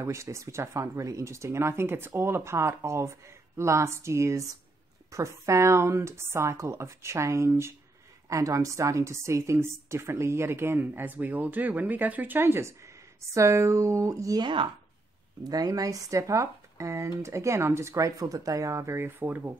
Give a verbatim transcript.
wish list, which I find really interesting. And I think it's all a part of last year's profound cycle of change. And I'm starting to see things differently yet again, as we all do when we go through changes. So yeah, they may step up. And again, I'm just grateful that they are very affordable.